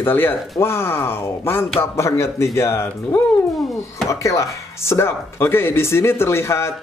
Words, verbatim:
Kita lihat, wow, mantap banget nih Gan. Wuh, oke lah, sedap. Oke, di sini terlihat